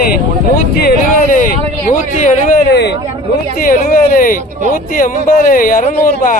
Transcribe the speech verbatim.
நூத்தி எழுபது நூத்தி எழுபது நூத்தி எழுபது நூத்தி எண்பது இருநூறு ரூபாய்.